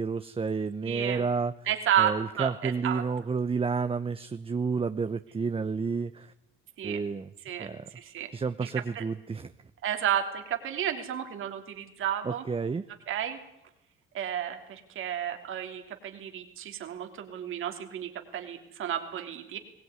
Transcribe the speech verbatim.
rossa e Sì, nera, ehm, il esatto, cappellino esatto. quello di lana messo giù, la berrettina lì. Sì, Sì, sì, cioè sì, ci sì. siam Il passati cappe tutti. esatto, il cappellino diciamo che non lo utilizzavo, Okay. okay, ehm, perché ho i capelli ricci, sono molto voluminosi, quindi i cappelli sono aboliti.